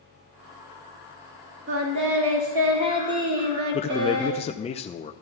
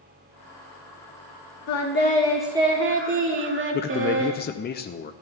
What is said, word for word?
On the shahadi Look at the matam. magnificent mason work.